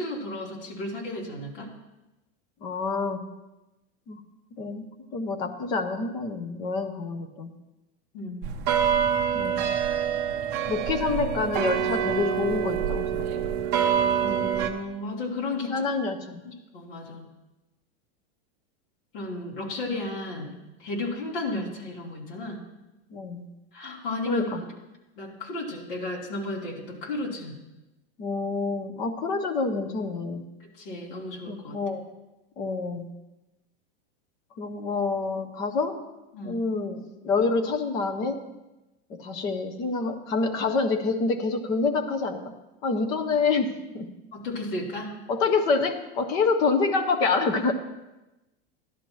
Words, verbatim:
스스로 돌아와서 집을 사게 되지 않을까? 아, 네. 또 뭐 나쁘지 않은 생각이네. 여행 가는 것도. 음. 로키 산맥 가는 열차 되게 좋은 거 있다고 생각해. 맞아, 그런 기차. 산악 열차. 어, 맞아. 그런 럭셔리한 대륙 횡단 열차 이런 거 있잖아. 네. 아, 아니면 그러니까. 나 크루즈. 내가 지난번에도 얘기했던 크루즈. 어, 아, 크루즈도 괜찮네. 그치, 너무 좋을 것 같아. 어, 어. 그런 거 가서 응. 음, 여유를 찾은 다음에 다시 생각을 가면 가서 이제 계속 근데 계속 돈 생각하지 않을까? 아, 이 돈을 어떻게 쓸까? 어떻게 쓰지? 어, 계속 돈 생각밖에 안 할 거야.